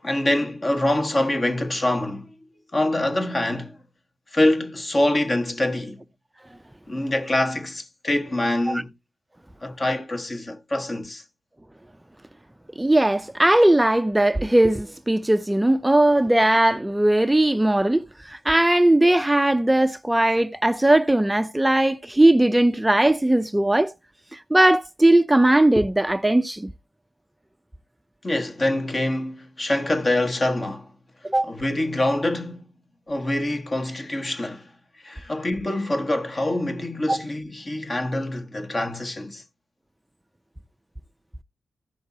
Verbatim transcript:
And then uh, Ramasamy Venkatraman, on the other hand, felt solid and steady, mm, a classic statesman a type precis- presence. Yes, I like that his speeches, you know, oh, they are very moral and they had this quiet assertiveness, like he didn't raise his voice but still commanded the attention. Yes, then came Shankar Dayal Sharma, a very grounded, a very constitutional. Uh, people forgot how meticulously he handled the transitions.